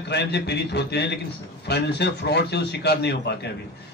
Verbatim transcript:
Crime से पीड़ित होते हैं लेकिन फाइनेंशियल फ्रॉड से वो शिकार नहीं हो पाते अभी।